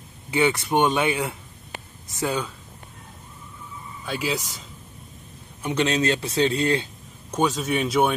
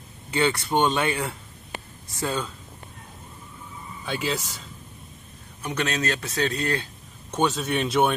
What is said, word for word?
go explore later. So I guess I'm gonna end the episode here. Of course, if you're enjoying